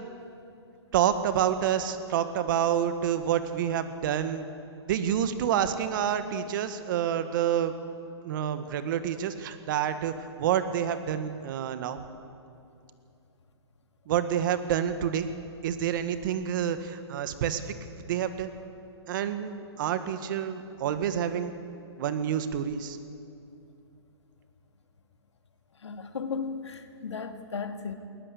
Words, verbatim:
talked about us, talked about uh, what we have done. They used to asking our teachers, uh, the uh, regular teachers, that uh, what they have done uh, now, what they have done today. Is there anything uh, uh, specific they have done? And our teacher always having one new stories. That's that's it.